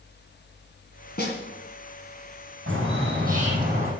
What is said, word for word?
(no speech)